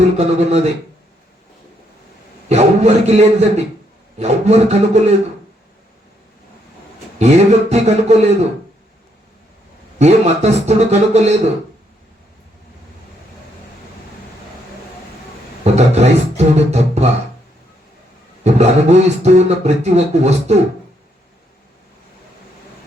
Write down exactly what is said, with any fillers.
కనుగొన్నది ఎవరికి లేనిదండి, ఎవరు కనుక్కోలేదు, ఏ వ్యక్తి కనుక్కోలేదు, ఏ మతస్థుడు కనుక్కోలేదు. ఒక క్రైస్తవుడు తప్ప ఇప్పుడు అనుభవిస్తూ ఉన్న ప్రతి ఒక్క వస్తువు